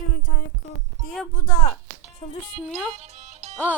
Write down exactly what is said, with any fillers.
Bir tane kılık diye bu da çalışmıyor. Aa,